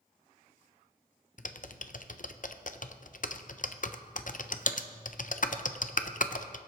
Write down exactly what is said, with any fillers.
(no speech)